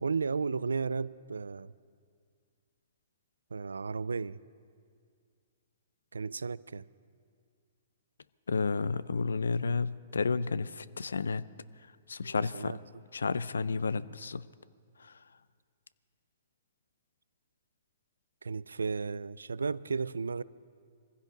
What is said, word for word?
قول لي أول أغنية راب آه، آه، عربية كانت سنة كام؟ آه، أول أغنية راب تقريبا كانت في التسعينات، بس مش عارف التسعينات. مش عارف في أنهي بلد بالظبط. كانت في شباب كده في المغرب.